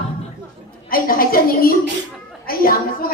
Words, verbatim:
Ay, dahil dyan yung ay, yang, mas